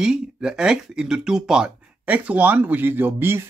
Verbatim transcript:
the x into two parts. x one, which is your B